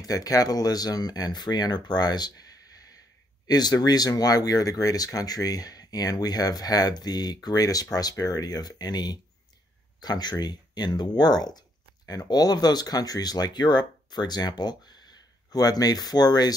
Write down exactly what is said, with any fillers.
that capitalism and free enterprise is the reason why we are the greatest country, and we have had the greatest prosperity of any country in the world. And all of those countries, like Europe, for example, who have made forays